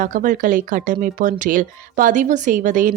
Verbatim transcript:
தகவல்களை கட்டமைப்பொன்றில் பதிவு செய்வதே